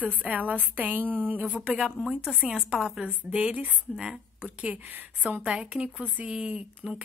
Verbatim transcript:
textos, elas têm... Eu vou pegar muito, assim, as palavras deles, né? Porque são técnicos e não